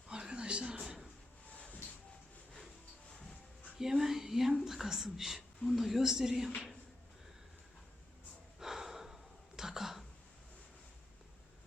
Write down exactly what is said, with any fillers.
Arkadaşlar yeme, yem takasıymış. Bunu da göstereyim. Taka.